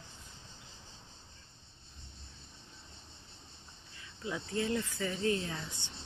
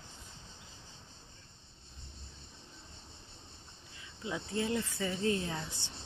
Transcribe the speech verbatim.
Πλατεία Ελευθερίας.